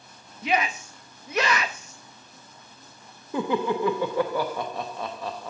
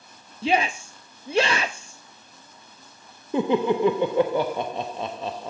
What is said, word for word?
Yes! Yes!